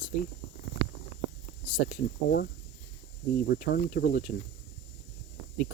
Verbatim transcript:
Section four, the return to religion.